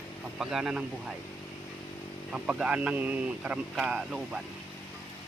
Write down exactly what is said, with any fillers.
pampagana ng buhay, pampagaan ng kalooban.